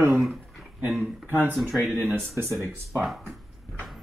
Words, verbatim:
room and concentrated in a specific spot.